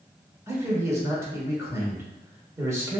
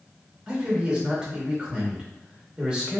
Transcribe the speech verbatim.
I fear he is not to be reclaimed. There is scarce